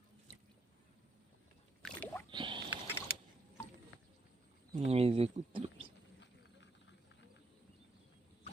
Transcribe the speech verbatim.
এই যে কুত্তা